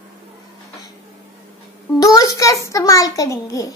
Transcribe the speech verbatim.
दूध का इस्तेमाल करेंगे।